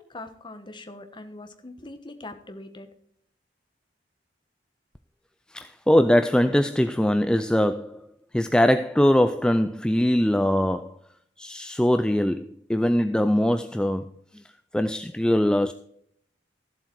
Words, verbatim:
Kafka on the shore and was completely captivated. Oh, that's fantastic one. Is uh, his character often feel uh, so real, even in the most uh, fantastical uh,